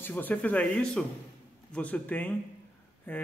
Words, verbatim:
Se você fizer isso, você tem